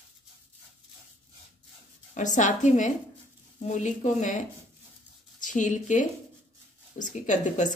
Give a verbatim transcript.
और साथ ही में मूली को मैं छील के उसकी कद्दूकस